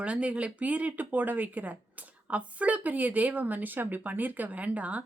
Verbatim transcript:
குழந்தைகளை பீரிட்டு போட வைக்கிறார். அவ்வளோ பெரிய தேவ மனுஷன் அப்படி பண்ணியிருக்க வேண்டாம்.